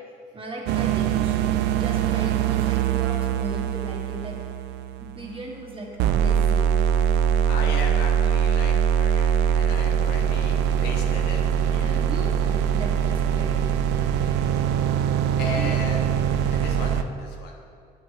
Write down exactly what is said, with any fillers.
Uh, like I think just like you are going to like it. Like biryani was like amazing. I have actually like heard it and I have already tasted it. Mm, that, that's great. And this one, this one.